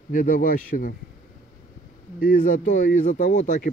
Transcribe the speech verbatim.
недоващина. И из-за то, из-за того так и